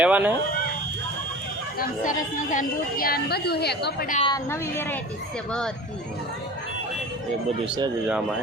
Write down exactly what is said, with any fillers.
લેવાને કમ સરસ મજાના બુટિયા ને બધું હે કપડા નવી વેરાયટી છે બધી એ બધું છે જ આમાં